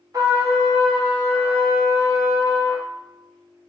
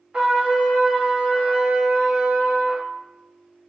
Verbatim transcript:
(no speech)